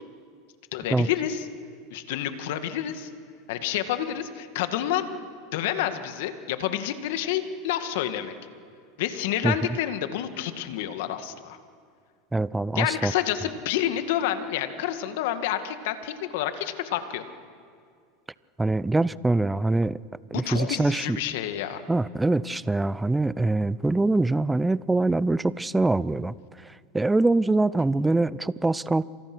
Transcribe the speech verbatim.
Dövebiliriz. Üstünlük kurabiliriz. Hani bir şey yapabiliriz. Kadınlar dövemez bizi. Yapabilecekleri şey laf söylemek. Ve sinirlendiklerinde bunu tutmuyorlar asla. Evet abi, yani asla. Kısacası birini döven, yani karısını döven bir erkekten teknik olarak hiçbir fark yok. Hani gerçekten öyle ya. Hani Bu fiziksel çok üzücü bir şey ya. Ha, evet işte ya hani e, böyle olunca hani hep olaylar böyle çok kişisel algılıyor da. E, öyle olunca zaten bu beni çok baskı